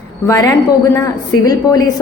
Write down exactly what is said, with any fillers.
വരാൻ പോകുന്ന civil police